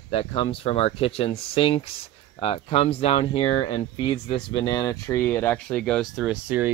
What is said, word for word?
that comes from our kitchen sinks uh, comes down here and feeds this banana tree. It actually goes through a series